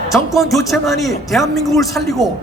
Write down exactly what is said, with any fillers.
정권 교체만이 대한민국을 살리고